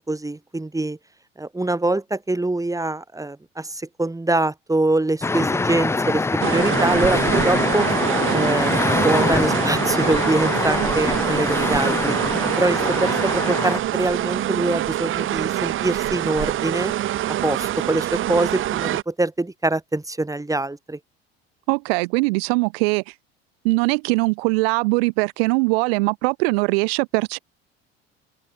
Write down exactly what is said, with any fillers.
così. Quindi, ehm, una volta che lui ha, ehm, assecondato le sue esigenze, le sue priorità, allora poi dopo, ehm, può dare spazio ovviamente anche a quelle degli altri. Però visto per sé proprio caratterialmente lui ha bisogno di sentirsi in ordine, a posto con le sue cose prima di poter dedicare attenzione agli altri. Okay, quindi diciamo che non è che non collabori perché non vuole, ma proprio non riesce a perce